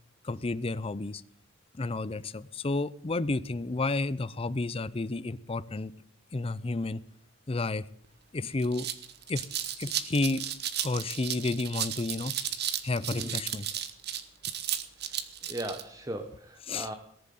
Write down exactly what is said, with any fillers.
complete their hobbies and all that stuff. So what do you think, why the hobbies are really important in a human life? If you if if he or she really want to, you know have a refreshment. Yeah, sure. Uh,